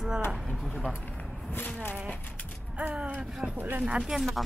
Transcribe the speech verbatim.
死了！你进去吧。因为，呃，他回来拿电脑。